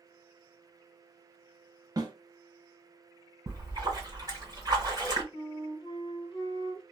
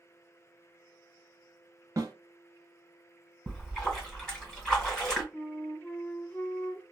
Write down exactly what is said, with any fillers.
(no speech)